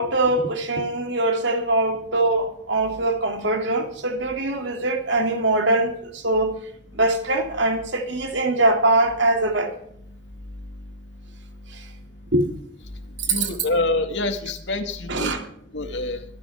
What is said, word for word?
to pushing yourself out to, of your comfort zone. So, did you visit any modern so bustling and cities in Japan as well? You, uh, yes, we spent few days. Uh,